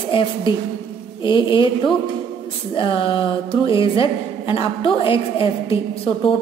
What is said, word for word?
F D, A A to uh, through A Z and up to X F D. So total